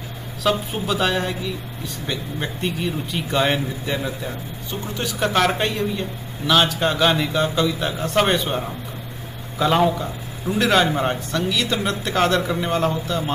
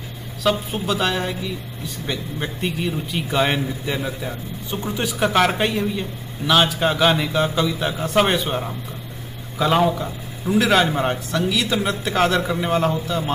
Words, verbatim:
सब शुभ बताया है कि इस व्यक्ति की रुचि गायन, विद्या, नृत्य आदि। शुक्र तो इसका कारक ही है भैया, नाच का, गाने का, कविता का, सब ऐश्वर्य आराम का, कलाओं का। टुंडीराज महाराज संगीत नृत्य का आदर करने वाला होता है।